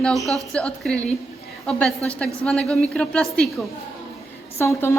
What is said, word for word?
Naukowcy odkryli obecność tak zwanego mikroplastiku. Są to